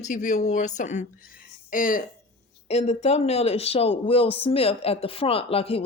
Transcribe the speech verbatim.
T V award or something, and in the thumbnail it showed Will Smith at the front like he was